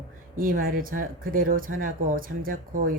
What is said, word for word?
이 말을 저, 그대로 전하고 잠자코